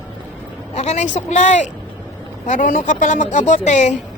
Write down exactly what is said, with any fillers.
Akin na yung suklay. Marunong ka pala mag-abot eh.